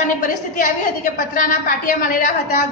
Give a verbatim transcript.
પરિસ્થિતિ આવી હતી કે પતરાના પાટિયા મળેલા હતા,